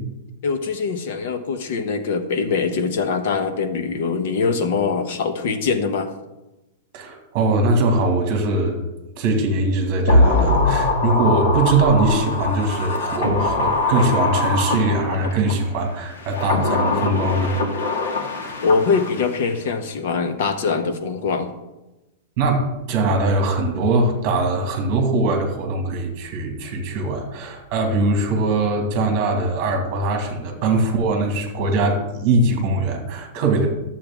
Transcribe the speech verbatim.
哎，我最近想要过去那个北美，就加拿大那边旅游，你有什么好推荐的吗？哦，那正好，我就是这几年一直在加拿大。如果不知道你喜欢就是很多很更喜欢城市一点，还是更喜欢呃大自然的风光呢？我会比较偏向喜欢大自然的风光。那加拿大有很多大很多户外的活动可以去去去玩，啊，比如说加拿大的阿尔伯塔省的班夫啊，那是国家一级公园，特别的